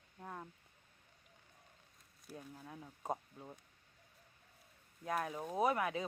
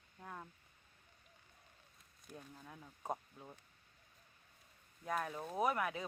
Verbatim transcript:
งามเสียงอันนั้นน่ะกรอบรถยายเลยโอ้ยมาเด้อ